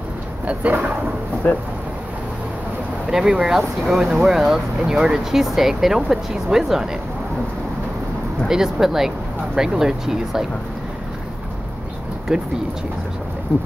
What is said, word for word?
That's it. That's it. But everywhere else you go in the world and you order cheesesteak, they don't put Cheese Whiz on it. They just put like regular cheese, like good for you cheese or something.